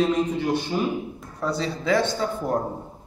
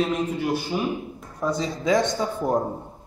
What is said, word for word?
elemento de Oxum, fazer desta forma.